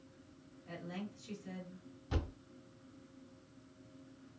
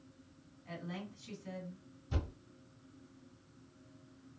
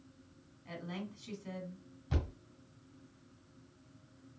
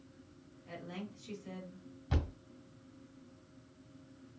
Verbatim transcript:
At length she said,